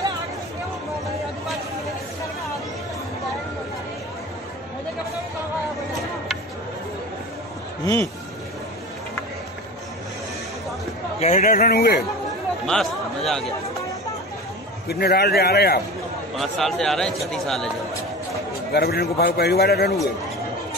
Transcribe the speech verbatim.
हम्म कैसे दर्शन हुए? मस्त, मजा आ गया। कितने साल से आ रहे हैं आप? पाँच साल से आ रहे हैं, छत्तीस साल है। जो गर्भजन गुफा को पहली बार दर्शन हुए?